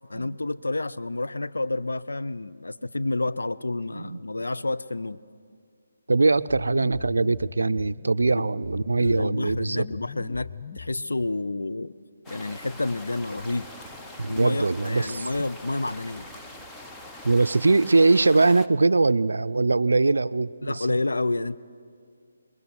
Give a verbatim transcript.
انام طول الطريق عشان لما اروح هناك اقدر بقى فاهم استفيد من الوقت على طول، ما ما اضيعش وقت في النوم. طب ايه اكتر حاجة هناك عجبتك؟ يعني الطبيعة ولا المية ولا ايه البحر هناك بالظبط؟ البحر هناك تحسه يعني حته من الجنه، نضيف. بجد الميه والله. بس الميه الميه معدنيه. بس في في عيشة بقى هناك وكده ولا ولا قليلة قوي لا بس؟ قليله قوي يعني.